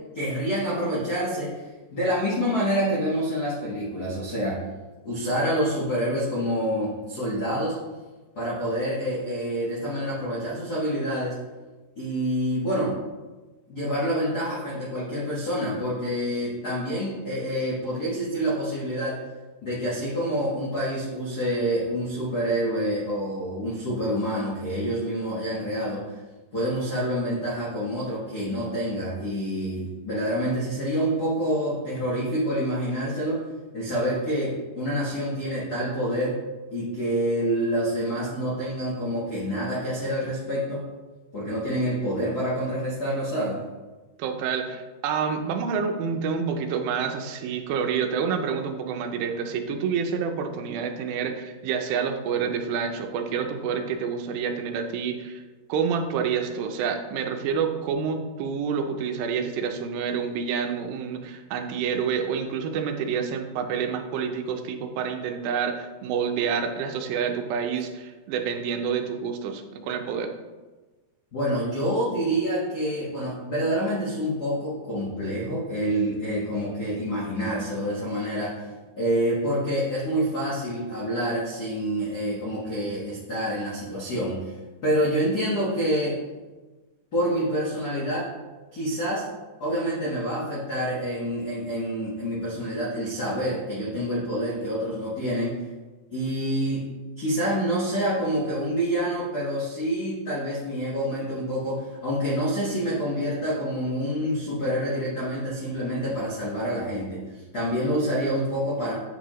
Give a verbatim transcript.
querrían aprovecharse de la misma manera que vemos en las películas, o sea, usar a los superhéroes como soldados para poder eh, eh, de esta manera aprovechar sus habilidades y bueno, llevar la ventaja frente a cualquier persona, porque también eh, eh, podría existir la posibilidad de que así como un país use un superhéroe o un superhumano que ellos mismos hayan creado, pueden usarlo en ventaja con otro que no tenga. Y verdaderamente sí sería un poco terrorífico el imaginárselo, el saber que una nación tiene tal poder y que los demás no tengan como que nada que hacer al respecto, porque no tienen el poder para contrarrestarlo, ¿sabes? Total. Am, vamos a hablar un tema un poquito más así colorido. Te hago una pregunta un poco más directa. Si tú tuvieses la oportunidad de tener ya sea los poderes de Flash o cualquier otro poder que te gustaría tener a ti, ¿cómo actuarías tú? O sea, me refiero cómo tú los utilizarías si eras un héroe, un villano, un antihéroe, o incluso te meterías en papeles más políticos tipo para intentar moldear la sociedad de tu país dependiendo de tus gustos con el poder. Bueno, yo diría que, bueno, verdaderamente es un poco complejo el eh, como que imaginárselo de esa manera, eh, porque es muy fácil hablar sin eh, como que estar en la situación. Pero yo entiendo que por mi personalidad, quizás, obviamente me va a afectar en, en, en, en mi personalidad el saber que yo tengo el poder que otros no tienen. Y quizás no sea como que un villano, pero sí tal vez mi ego aumente un poco, aunque no sé si me convierta como en un superhéroe directamente simplemente para salvar a la gente. También lo usaría un poco para